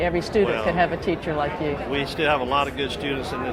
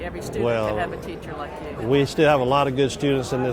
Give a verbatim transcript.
Every student well, can have a teacher like you. We still have a lot of good students in this